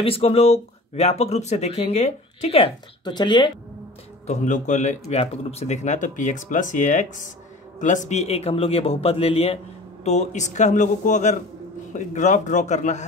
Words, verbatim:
इसको हम लोग व्यापक रूप से देखेंगे, ठीक है। तो चलिए, तो हम लोग को व्यापक रूप से देखना है, तो पी एक्स प्लस ए एक्स प्लस बी एक हम लोग ये बहुपद ले लिए। तो इसका हम लोगों को अगर ग्राफ ड्रॉ करना है